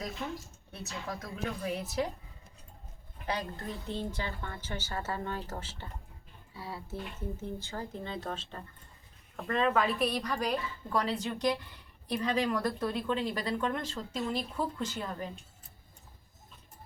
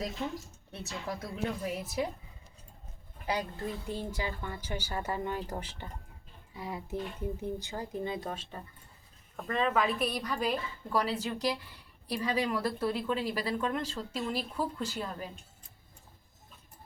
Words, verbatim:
দেখুন এই যে কতগুলো হয়েছে, এক দুই তিন চার পাঁচ ছয় সাত আট নয় দশটা, হ্যাঁ তিন তিন তিন ছয় তিন নয় দশটা। আপনারা বাড়িতে এইভাবে গণেশজিকে এইভাবে মোদক তৈরি করে নিবেদন করবেন, সত্যি উনি খুব খুশি হবেন।